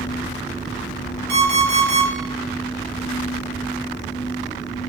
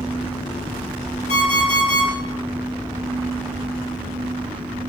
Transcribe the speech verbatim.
(no speech)